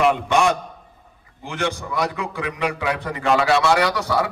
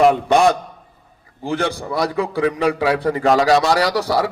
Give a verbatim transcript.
साल बाद गुर्जर समाज को क्रिमिनल ट्राइब से निकाला गया। हमारे यहाँ तो सारे